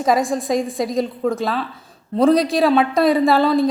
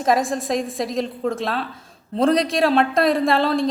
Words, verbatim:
கரைசல் செய்து செடிகளுக்கு கொடுக்கலாம். முருங்கைக்கீரை மட்டும் இருந்தாலும் நீங்கள்